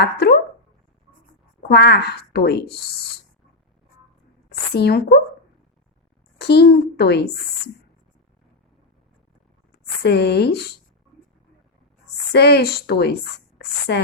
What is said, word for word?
quatro quartos, cinco quintos, seis sextos, sete